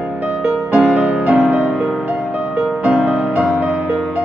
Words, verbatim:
(no speech)